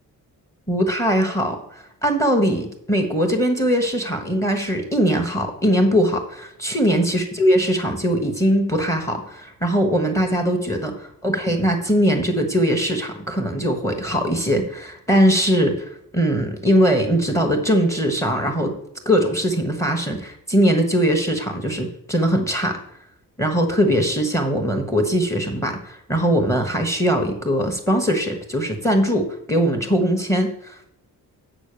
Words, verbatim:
不太好。按道理，美国这边就业市场应该是一年好，一年不好。去年其实就业市场就已经不太好，然后我们大家都觉得，OK，那今年这个就业市场可能就会好一些。但是，嗯，因为你知道的政治上，然后各种事情的发生，今年的就业市场就是真的很差。然后特别是像我们国际学生吧，然后我们还需要一个 sponsorship，就是赞助给我们抽工签。